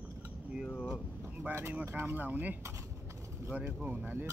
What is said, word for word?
यो बारीमा काम लाउने गरेको हुनाले